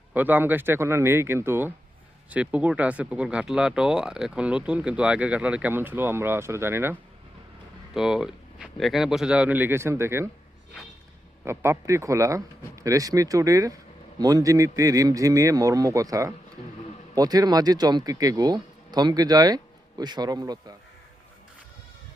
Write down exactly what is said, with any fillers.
হয়তো আম গাছটা এখন আর নেই, কিন্তু সেই পুকুরটা আছে, পুকুর ঘাটলাটাও এখন নতুন, কিন্তু আগের ঘাটলাটা কেমন ছিল আমরা আসলে জানি না। তো এখানে বসে যা উনি লিখেছেন দেখেন, পাপড়ি খোলা রেশমি চুড়ির মঞ্জিনীতে রিমঝিমিয়ে মর্ম কথা, পথের মাঝে চমকে কে গো থমকে যায় ওই সরমলতা।